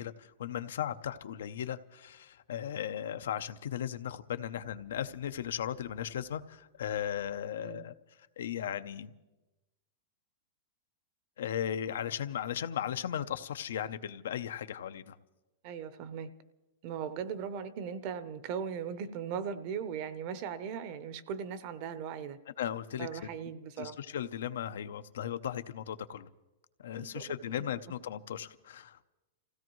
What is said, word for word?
والمنفعة بتاعته قليلة. آآ فعشان كده لازم ناخد بالنا إن إحنا نقف نقفل الإشعارات اللي ما لهاش لازمة. آآ يعني آآ علشان ما علشان ما علشان ما نتأثّرش يعني بال بأي حاجة حوالينا. أيوه فاهماك. ما هو بجد برافو عليك إن أنت مكوّن وجهة النظر دي ويعني ماشي عليها، يعني مش كل الناس عندها الوعي ده، أنا قُلت لِك في ال فباحييك في بصراحة. السوشيال ديليما هيوض هيوضّح لِك الموضوع ده كُلّه. آآ السوشيال بالضبط، ديليما بالضبط. ألفين وتمنتاشر.